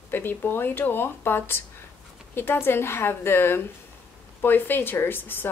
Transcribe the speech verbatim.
baby boy doll, but he doesn't have the boy features, so